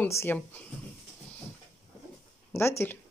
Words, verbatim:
съем. Да, Тиль?